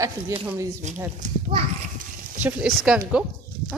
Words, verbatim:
الاكل ديالهم اللي يزوين هذا. شوف الاسكارغو